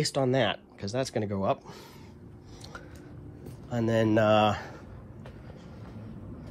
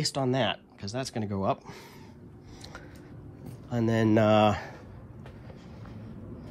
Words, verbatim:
based on that, because that's going to go up. And then uh,